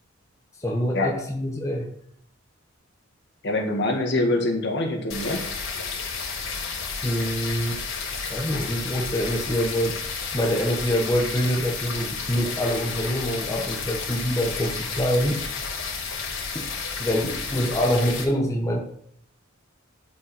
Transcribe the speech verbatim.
Ja, ja, beim normalen Festival sind da auch nicht mit drin, oder? Hm, weiß nicht, wie groß der M S C I World. Ich meine, der M S C I World bildet natürlich nicht alle Unternehmungen ab und vielleicht sind die dann schon zu klein, wenn U S A noch mit drin ist. Ich meine,